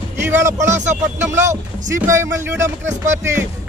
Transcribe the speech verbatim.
ఈవేళ పలాసపట్నంలో CPIML new democracy party